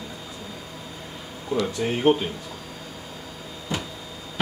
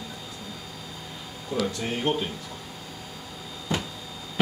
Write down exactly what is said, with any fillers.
これは善意ごとにですか？